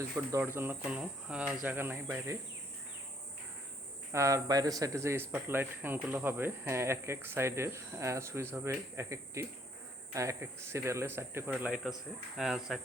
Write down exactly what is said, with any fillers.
দেওয়ার জন্য কোনো জায়গা নাই বাইরে। আর বাইরের সাইডে যে স্পটলাইটগুলো হবে এক এক সাইডের সুইচ হবে এক একটি, এক এক সিরিয়ালে চারটে করে লাইট আছে।